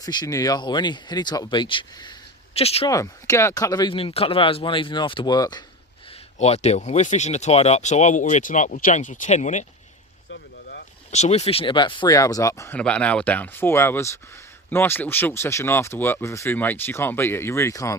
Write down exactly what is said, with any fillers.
fishing near you or any any type of beach, just try them. Get out a couple of evening, couple of hours one evening after work. Ideal. And we're fishing the tide up, so our water here tonight, well, James, was ten, wasn't it? Something like that. So we're fishing it about three hours up and about an hour down. Four hours. Nice little short session after work with a few mates. You can't beat it. You really can't.